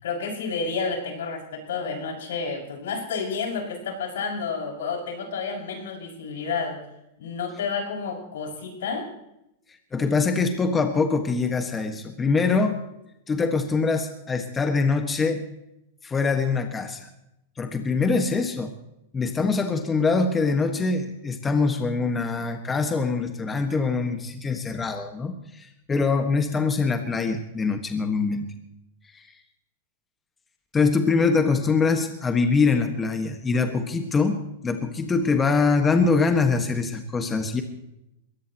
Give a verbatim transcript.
Creo que si de día le tengo respeto, de noche, pues no estoy viendo qué está pasando, o tengo todavía menos visibilidad. ¿No te da como cosita? Lo que pasa es que es poco a poco que llegas a eso. Primero, tú te acostumbras a estar de noche fuera de una casa, porque primero es eso. Estamos acostumbrados que de noche estamos o en una casa o en un restaurante o en un sitio encerrado, ¿no? Pero no estamos en la playa de noche normalmente. Entonces tú primero te acostumbras a vivir en la playa y de a poquito, de a poquito te va dando ganas de hacer esas cosas.